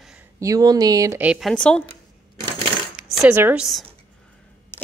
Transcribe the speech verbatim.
You will need a pencil, scissors,